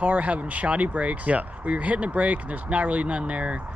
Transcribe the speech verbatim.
car having shoddy brakes. Yeah. Where you're hitting the brake and there's not really none there.